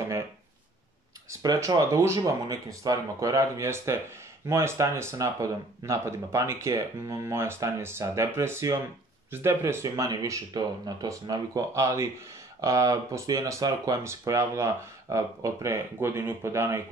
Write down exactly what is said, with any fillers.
me sprečava da uživam u nekim stvarima koje radim jeste moje stanje sa napadom, napadima panike, moje stanje sa depresijom. S depresijom manje više, to, na to sam navikao, ali a, postoji jedna stvar koja mi se pojavila a, od pre godinu i po dana i